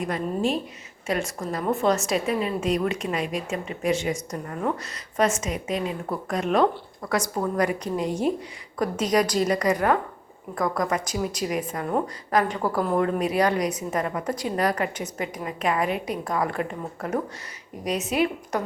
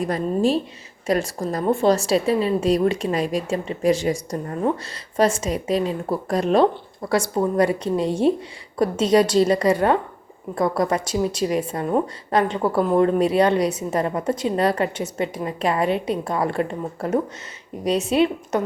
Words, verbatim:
ఇవన్నీ తెలుసుకుందాము. ఫస్ట్ అయితే నేను దేవుడికి నైవేద్యం ప్రిపేర్ చేస్తున్నాను. ఫస్ట్ అయితే నేను కుక్కర్లో ఒక స్పూన్ వరకు నెయ్యి, కొద్దిగా జీలకర్ర, ఇంకా ఒక పచ్చిమిర్చి వేసాను. దాంట్లోకి ఒక మూడు మిరియాలు వేసిన తర్వాత చిన్నగా కట్ చేసి పెట్టిన క్యారెట్ ఇంకా ఆలుగడ్డ ముక్కలు వేసి